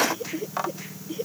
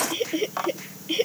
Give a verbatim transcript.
(no speech)